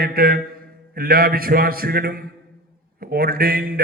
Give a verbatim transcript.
എല്ലാ വിശ്വാസികളും ഓർഡൈൻഡ്